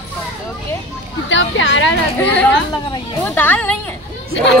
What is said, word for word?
कितना प्यारा लग रहा है। वो दाल नहीं है।